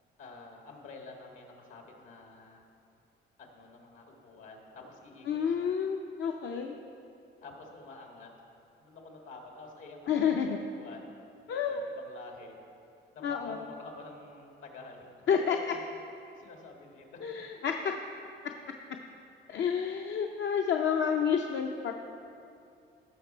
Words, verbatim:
ah, umbrella na may nakasabit na ano, na mga upuan tapos iikot siya. Hmm, okey. Tapos umaangat. Dun ako natakot tapos ayan nakita ko yung upuan, ano, ibang lahi. Napakan Oo. muna ako ng tagal kung ano bang sinasabi dito. Ah, sa mga amusement park.